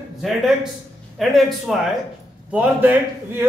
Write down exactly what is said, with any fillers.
Z X and X Y. For that we have